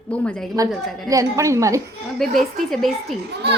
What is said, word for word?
બહુ મજા આવી ગઈ, બહુ જલસા કર્યા. બેનપણી મારી બે બેસ્ટી છે, બેસ્ટી.